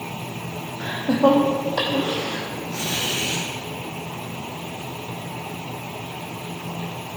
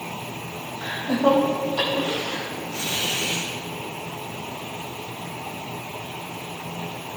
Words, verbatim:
(no speech)